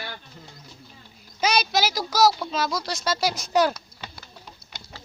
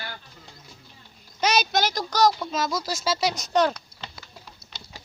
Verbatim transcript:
Tay, palit og coke pag mabutos natin store.